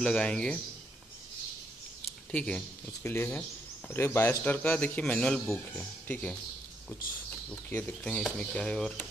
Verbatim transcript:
लगाएंगे, ठीक है। उसके लिए है, और ये बायोस्टार का देखिए मैनुअल बुक है, ठीक है। कुछ रुकिए देखते हैं इसमें क्या है। और